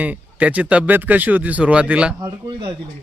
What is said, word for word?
त्याची तब्येत कशी होती सुरुवातीला?